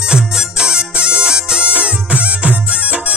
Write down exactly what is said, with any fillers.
(no speech)